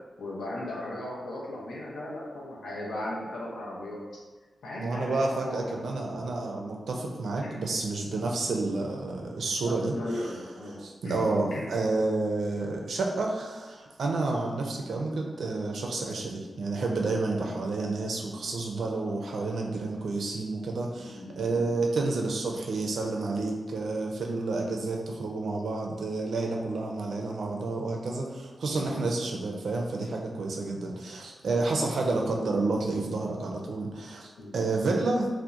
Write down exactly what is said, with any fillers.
ويبقى عندي عربية واحدة واطلع بيها، لا لا طبعا هيبقى عندي ثلاث عربيات. عادي وانا بقى عادي افاجئك ان انا انا متفق معاك بس مش بنفس ال- الصورة نفس دي. الطريقة خالص. اه آه، شقة. انا عن نفسي كأمجد آه، شخص عشري، يعني احب دايما يبقى حواليا ناس، وخصوصا بقى لو حوالينا الجيران كويسين وكده. آه، تنزل الصبح يسلم عليك، آه، في الاجازات تخرجوا مع بعض، آه، العيله كلها مع العيله مع بعضها وهكذا. خصوصا ان احنا لسه شباب، فاهم؟ فدي حاجه كويسه جدا. آه، حصل حاجه لا قدر الله تلاقيه في ظهرك على طول. آه، بالظبط. فيلا